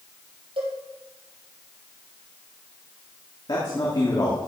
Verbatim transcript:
That's nothing at all.